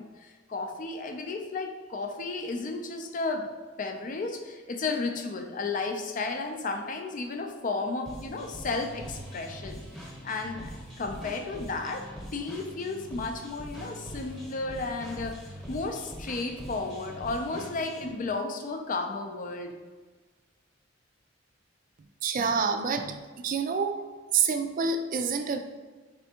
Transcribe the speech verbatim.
Coffee, I believe, like coffee isn't just a beverage, it's a ritual, a lifestyle, and sometimes even a form of, you know, self expression. And compared to that, tea feels much more, you know, simpler and uh, more straightforward, almost like it belongs to a calmer world. Yeah, but you know, simple isn't a